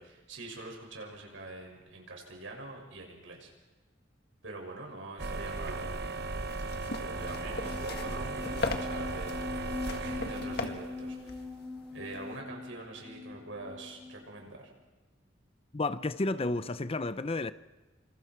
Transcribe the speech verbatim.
Sí, suelo escuchar música en, en castellano y en inglés. Pero bueno, no estaría mal. De otros dialectos. Eh, ¿alguna canción así que me puedas recomendar? Buah, ¿qué estilo te gusta? Sí, claro, depende del...